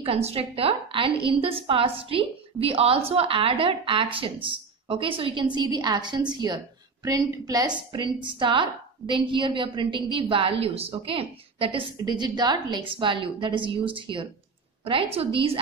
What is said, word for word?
constructor, and in this parse tree we also added actions. Okay, so you can see the actions here, print plus, print star, then here we are printing the values. Okay, that is digit dot lex value that is used here, right? So these